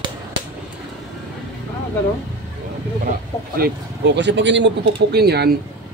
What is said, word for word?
Ah, gano'n? Si, oh, kasi pag hindi mo pupukpukin yan,